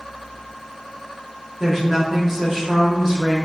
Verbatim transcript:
There's nothing so strong as rain.